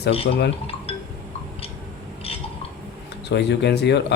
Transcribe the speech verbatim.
simple one. So as you can see here